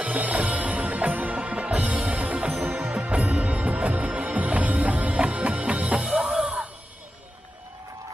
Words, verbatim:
(no speech)